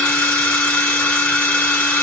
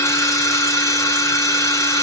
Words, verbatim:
(no speech)